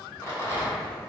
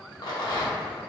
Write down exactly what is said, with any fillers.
(no speech)